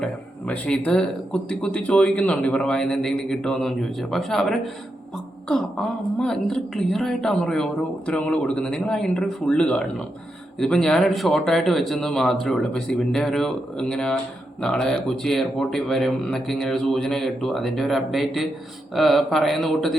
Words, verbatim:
പക്ഷേ ഇത് കുത്തി കുത്തി ചോദിക്കുന്നുണ്ട് ഇവരുടെ വായന എന്തെങ്കിലും കിട്ടുമോയെന്ന് ചോദിച്ചാൽ. പക്ഷെ അവർ പക്ക ആ അമ്മ എന്തൊരു ക്ലിയർ ആയിട്ടാണെന്ന് പറയുക ഓരോ ഉത്തരങ്ങൾ കൊടുക്കുന്നത്. നിങ്ങൾ ആ ഇൻ്റർവ്യൂ ഫുള്ള് കാണണം. ഇതിപ്പോൾ ഞാനൊരു ഷോർട്ടായിട്ട് വെച്ചെന്ന് മാത്രമേ ഉള്ളൂ. അപ്പോൾ ശിവൻ്റെ ഒരു ഇങ്ങനെ നാളെ കൊച്ചി എയർപോർട്ടിൽ വരും എന്നൊക്കെ ഇങ്ങനെ ഒരു സൂചന കേട്ടു. അതിൻ്റെ ഒരു അപ്ഡേറ്റ് പറയുന്ന കൂട്ടത്തിൽ